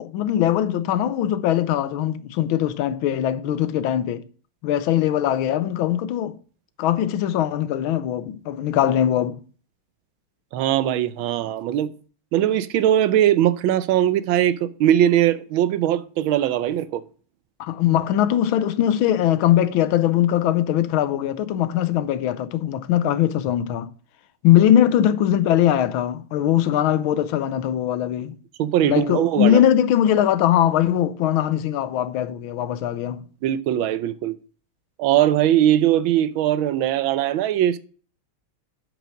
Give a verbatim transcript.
मतलब लेवल जो था ना, वो जो पहले था, जो हम सुनते थे उस टाइम पे, लाइक ब्लूटूथ के टाइम पे, वैसा ही लेवल आ गया है अब उनका उनका तो काफी अच्छे से सॉन्ग निकल रहे हैं वो, अब अब निकाल रहे हैं वो अब। हाँ भाई हाँ, मतलब मतलब इसकी तो अभी मखना सॉन्ग भी था एक, मिलियनेयर, वो भी बहुत तगड़ा लगा भाई मेरे को। हाँ, मखना तो शायद उसने उससे कमबैक किया था जब उनका काफी तबीयत खराब हो गया था, तो मखना से कमबैक किया था, तो मखना काफी अच्छा सॉन्ग था। मिलीनियर तो इधर कुछ दिन पहले ही आया था, और वो उस गाना भी बहुत अच्छा गाना था वो वाला भी। सुपर हिट लाइक हुआ वो गाना। मिलीनियर देख के मुझे लगा था हाँ भाई वो पुराना हनी सिंह आप बैक हो गया, वापस आ गया। बिल्कुल भाई बिल्कुल। और भाई ये जो अभी एक और नया गाना है ना, ये